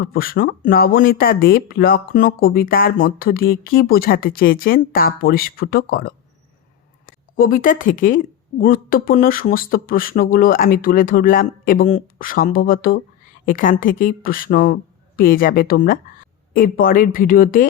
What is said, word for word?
প্রশ্ন, নবনীতা দেব লক্ষ্ণৌ কবিতার মধ্য দিয়ে কি বোঝাতে চেয়েছেন তা পরিস্ফুট করো। কবিতা থেকে গুরুত্বপূর্ণ সমস্ত প্রশ্নগুলো আমি তুলে ধরলাম এবং সম্ভবত এখান থেকেই প্রশ্ন পেয়ে যাবে তোমরা। এর পরের ভিডিওতে